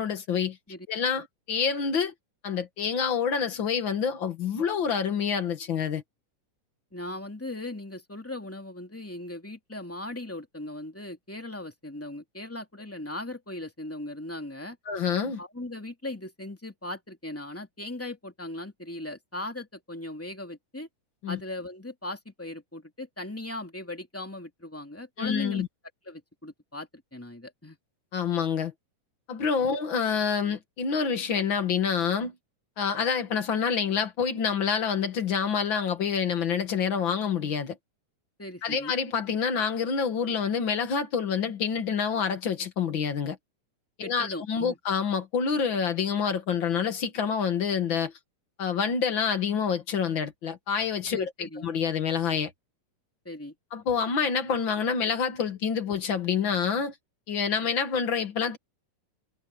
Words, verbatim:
ஓட சுவை. சரி, இதெல்லாம் சரி. சேர்ந்து அந்த தேங்காவோட அந்த சுவை வந்து அவ்ளோ ஒரு அருமையா இருந்துச்சுங்க அது. நான் வந்து நீங்க சொல்ற உணவ வந்து எங்க வீட்ல மாடியில ஒருத்தவங்க வந்து கேரளாவ சேர்ந்தவங்க. கேரளா கூட இல்ல நாகர்கோயில சேர்ந்தவங்க இருந்தாங்க. ஆஹா. அவங்க வீட்ல இது செஞ்சு பார்த்துருக்கேன் நான். ஆனா தேங்காய் போட்டாங்களான்னு தெரியல. சாதத்த கொஞ்சம் வேக வச்சு, ம். அதுல வந்து பாசிப்பயிறு போட்டுட்டு தண்ணியா அப்படியே வடிக்காம விட்டுருவாங்க. ம். குழந்தைங்களுக்கு தட்டுல வச்சு குடுத்து பார்த்துருக்கேன் நான் இத. ஆமாங்க. அப்புறம் ம். அம் இன்னொரு விஷயம் என்ன அப்டின்னா, அ அதான் இப்ப நான் சொன்னேன் இல்லைங்களா, போயிட்டு நம்மளால வந்துட்டு ஜாமான்லாம் அங்க போய் நம்ம நெனச்ச நேரம் வாங்க முடியாது. சரி, அதே சரி. மாரி பார்த்தீங்கன்னா, நாங்க இருந்த ஊர்ல வந்து மிளகாத்தூள் வந்து டின்னு டின்னாவும் அரைச்சு வச்சுக்க முடியாதுங்க. ஏன்னா, அது கெட்டுடும். ரொம்ப ம். ஆமா. குளுரு அதிகமா இருக்குன்றனால சீக்கிரமா வந்து இந்த அ வண்டெல்லாம் அதிகமா வச்சுரும் அந்த இடத்துல. காய வச்சு சரி, எடுத்து வைக்க சரி, முடியாது மிளகாய. சரி. அப்போ அம்மா என்ன பண்ணுவாங்கன்னா, மிளகாத்தூள் தீந்து போச்சு அப்டின்னா, இ நம்ம என்ன பண்றோம் இப்பலாம்